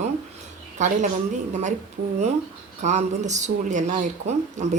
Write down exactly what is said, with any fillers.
கடையில் வந்து இந்த மாதிரி பூவும் காம்பு இந்த சூள் எல்லாம் இருக்கும். நம்ம